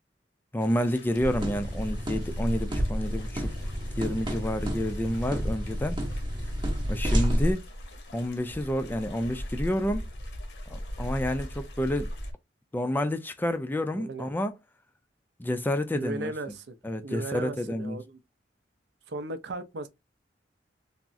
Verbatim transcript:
Normalde giriyorum yani on yedi on yedi buçuk on yedi buçuk yirmi civarı girdiğim var önceden. Şimdi on beşi zor yani on beş giriyorum. Ama yani çok böyle normalde çıkar biliyorum Güvene, ama cesaret edemiyorsun. güvenemezsin. Evet cesaret Güvenemezsin ya. O edemiyorsun. sonuna kalkma